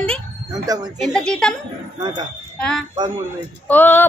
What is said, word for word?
ఎంత జీతం? ఓ